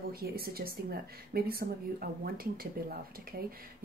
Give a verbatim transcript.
Here is suggesting that maybe some of you are wanting to be loved, okay?